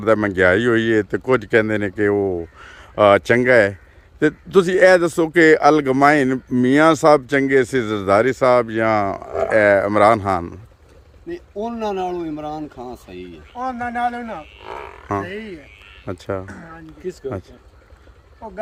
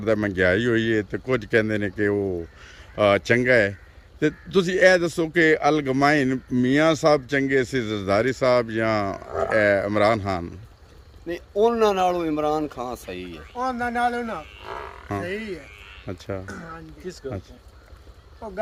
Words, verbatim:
ਦਾ ਮਹਿੰਗਾਈ ਹੋਈ ਹੈ ਤੇ ਕੁਝ ਕਹਿੰਦੇ ਨੇ ਕਿ ਉਹ ਚੰਗਾ ਹੈ। ਤੇ ਤੁਸੀਂ ਇਹ ਦੱਸੋ ਕਿ ਅਲਗਮਾਈਨ ਮੀਆਂ ਸਾਹਿਬ ਚੰਗੇ ਸੀ, ਜ਼ਰਦਾਰੀ ਸਾਹਿਬ ਜਾਂ ਇਮਰਾਨ ਖਾਨ? ਨਹੀਂ, ਉਹਨਾਂ ਨਾਲੋਂ ਇਮਰਾਨ ਖਾਨ ਸਹੀ ਹੈ। ਉਹਨਾਂ ਨਾਲੋਂ ਨਾ ਸਹੀ ਹੈ। ਅੱਛਾ, ਹਾਂਜੀ। ਕਿਸ